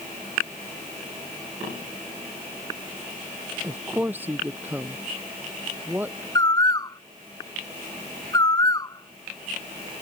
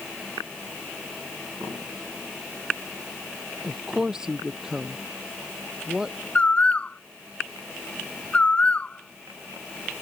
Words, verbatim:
Of course he becomes. What?